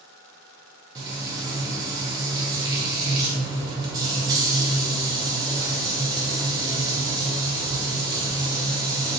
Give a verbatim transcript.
(no speech)